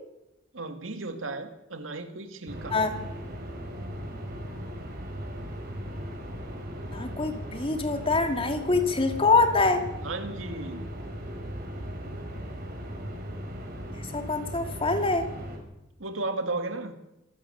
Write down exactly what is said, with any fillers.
अ, बीज होता है और ना ही कोई छिलका। हाँ, ना कोई बीज होता है ना ही कोई छिलका होता है। हाँ जी। ऐसा कौन सा फल है? वो तो आप बताओगे ना।